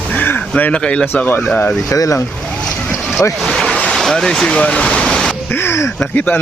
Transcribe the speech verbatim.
Nay, nakailas ako, Ari. Kaya lang. Oy! Ari, si ano. Nakita